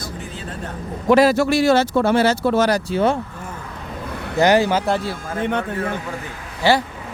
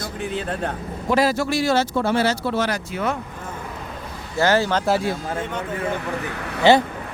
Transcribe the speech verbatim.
કોઠારા ચોકડી રહ્યો રાજકોટ. અમે રાજકોટ વાળા જ છીએ હો. જય માતાજી. હે